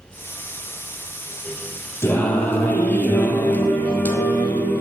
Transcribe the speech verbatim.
(no speech)